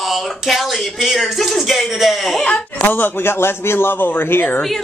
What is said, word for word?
Oh, Kelly Peters, this is gay today. Hey, oh, look, we got lesbian love over here. Lesbian